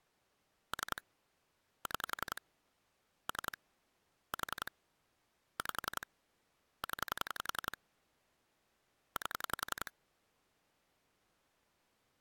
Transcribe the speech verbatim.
(no speech)